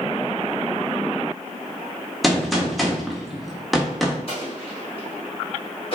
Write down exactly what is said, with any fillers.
(no speech)